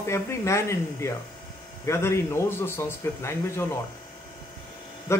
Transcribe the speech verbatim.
every man in India, whether he knows the Sanskrit language or not. The